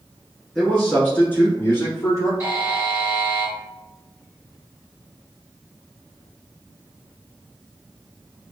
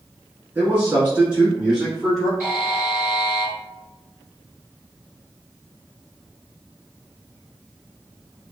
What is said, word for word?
It will substitute music for drum.